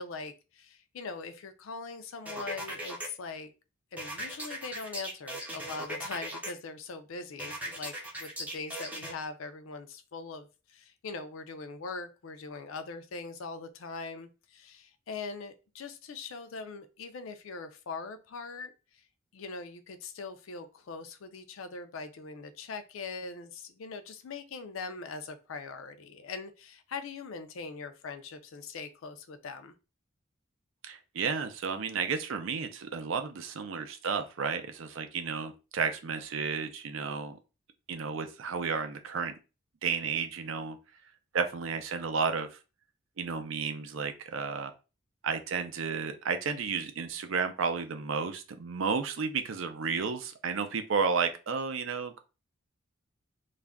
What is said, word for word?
like, you know, if you're calling someone, it's like and usually they don't answer a lot of the time because they're so busy, like, with the days that we have, everyone's full of you know, we're doing work, we're doing other things all the time, and just to show them, even if you're far apart, you know, you could still feel close with each other by doing the check-ins, you know, just making them as a priority. And how do you maintain your friendships and stay close with them? Yeah, so I mean, I guess for me, it's a lot of the similar stuff, right? It's just like, you know, text message, you know, you know, with how we are in the current day and age, you know, definitely I send a lot of, you know, memes like uh I tend to I tend to use Instagram probably the most, mostly because of reels. I know people are like, "Oh, you know,